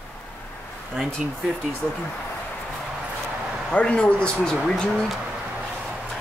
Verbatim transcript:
nineteen fifties looking. Hard to know what this was originally.